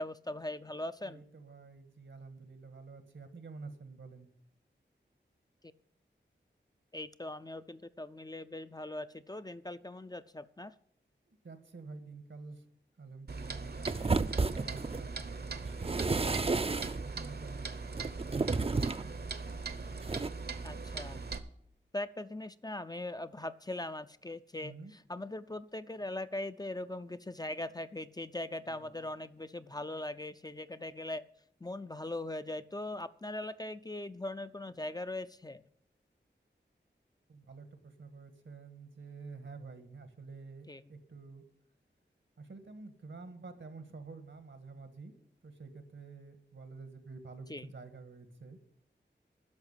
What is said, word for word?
অবস্থা ভাই ভালো আছেন? এই তো ভাই, জি আলহামদুলিল্লাহ ভালো আছি। আপনি কেমন আছেন বলেন? জি। এই তো আমিও কিন্তু সব মিলিয়ে বেশ ভালো আছি। তো দিনকাল কেমন যাচ্ছে আপনার? যাচ্ছে ভাই দিনকাল, আলহামদুলিল্লাহ ভালো যাচ্ছে। পড়ালেখা করতেছি। আপনি বলেন। আচ্ছা। তো একটা জিনিস না আমি আ ভাবছিলাম আজকে যে হুম, আমাদের প্রত্যেকের এলাকায় তো এরকম কিছু জায়গা থাকে যে জায়গাটা আমাদের অনেক বেশি ভালো লাগে। সেই জায়গাটায় গেলে মন ভালো হয়ে যায়। তো আপনার এলাকায় কি এই ধরনের কোনো জায়গা রয়েছে? খুব ভালো একটা প্রশ্ন করেছেন যে হ্যাঁ ভাই, আসলে জি, একটু আসলে তেমন গ্রাম বা তেমন শহর না, মাঝামাঝি। তো সেক্ষেত্রে বলা যায় যে বেশ ভালো জি। কিছু জায়গা রয়েছে।